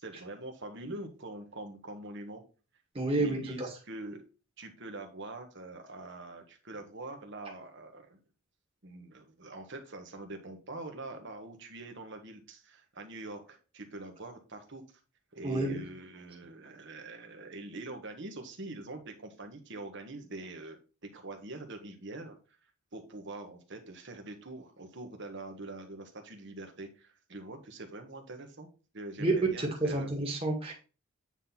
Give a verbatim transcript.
c'est vraiment fabuleux comme, comme, comme monument. Oui, Ils oui, tout à disent fait. que tu peux l'avoir, euh, à- tu peux l'avoir là. euh, En fait, ça, ça ne dépend pas là, là où tu es dans la ville. À New York, tu peux l'avoir partout. Oui, Et oui. euh, ils, ils organisent aussi, ils ont des compagnies qui organisent des, euh, des croisières de rivière pour pouvoir en fait faire des tours autour de la, de la, de la Statue de Liberté. Je vois que c'est vraiment intéressant. Euh, Oui, J'aimerais oui, bien c'est très faire. intéressant.